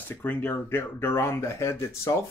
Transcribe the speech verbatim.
plastic ring. They're, they're, they're on the head itself.